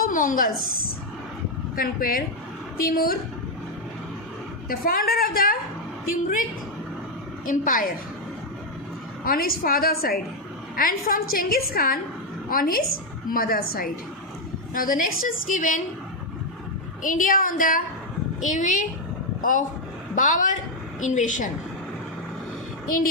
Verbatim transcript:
Mongols conquer Timur, the founder of the Timurid Empire on his father's side, and from Genghis Khan on his mother's side. Now the next is given India on the eve of Babur invasion. India